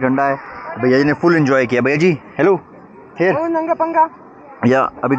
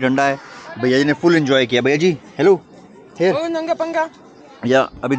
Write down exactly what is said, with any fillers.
झंडा है। भैया जी ने फुल एंजॉय किया। भैया जी हेलो, हेलो नंगा पंगा। या अभी